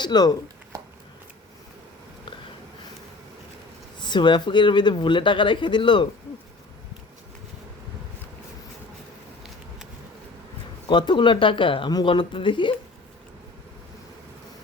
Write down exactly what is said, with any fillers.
আসলো সুয়া ফকিরের ভিতরে ভুলে টাকা রেখে দিল। কতগুলো টাকা আমি গণতে দেখি।